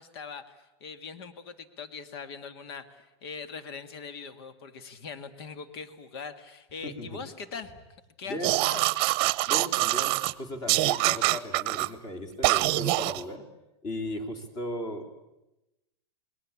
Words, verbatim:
estaba eh, viendo un poco TikTok y estaba viendo alguna eh, referencia de videojuegos porque si ya no tengo que jugar. Eh, ¿Y vos qué tal? ¿Qué haces? Yo también, justo también estaba pensando lo mismo que me dijiste, de jugar. Y justo